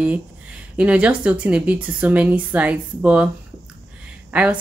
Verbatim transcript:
you know, just tilting a bit to so many sides. But I was